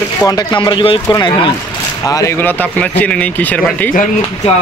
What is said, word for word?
Contact নাম্বারে যোগাযোগ করুন এখনই। আর এগুলো তো আপনার চেনে নেই কিসের পাটি।